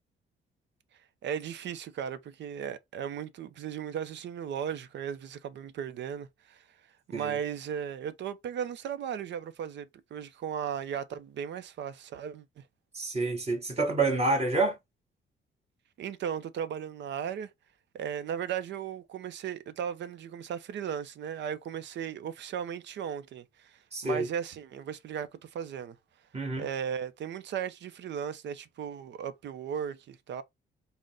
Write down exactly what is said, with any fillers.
É difícil, cara, porque é, é muito, precisa de muito raciocínio lógico, aí às vezes acaba me perdendo. Sim. Mas é, eu tô pegando uns trabalhos já pra fazer, porque hoje com a I A tá bem mais fácil, sabe? Sei, sei. Você tá trabalhando na área já? Então, eu tô trabalhando na área. É, na verdade, eu comecei, eu tava vendo de começar freelance, né? Aí eu comecei oficialmente ontem. Mas Sei. é assim, eu vou explicar o que eu tô fazendo. Uhum. É, tem muito site de freelance, né? Tipo Upwork e tal.